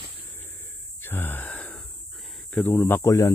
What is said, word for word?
자, 그래도 오늘 막걸리 한